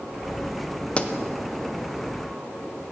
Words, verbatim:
(no speech)